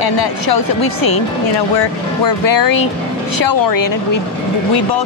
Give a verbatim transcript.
And that shows that we've seen, you know, we're we're very show-oriented. We we both